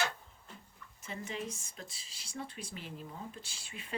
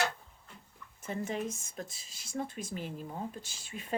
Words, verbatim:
ten days, but she's not with me anymore, but she felt